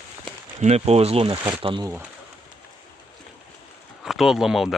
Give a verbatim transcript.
Не повезло, не фартануло. Хто одламав дерево?